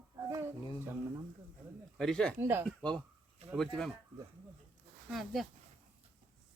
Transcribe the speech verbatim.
ഹരീഷേ വാ വാ